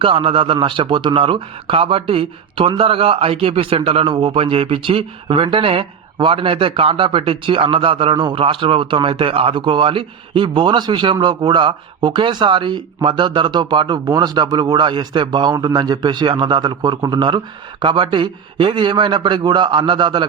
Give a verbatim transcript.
అన్నదాతలు నష్టపోతున్నారు. కాబట్టి తొందరగా ఐకేపీ సెంటర్లను ఓపెన్ చేయించి వెంటనే వాటిని అయితే కాంటా పెట్టించి అన్నదాతలను రాష్ట్ర ప్రభుత్వం అయితే ఆదుకోవాలి. ఈ బోనస్ విషయంలో కూడా ఒకేసారి మద్దతు ధరతో పాటు బోనస్ డబ్బులు కూడా వేస్తే బాగుంటుందని చెప్పేసి అన్నదాతలు కోరుకుంటున్నారు. కాబట్టి ఏది ఏమైనప్పటికీ కూడా అన్నదాతల